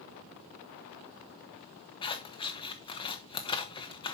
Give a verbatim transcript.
(no speech)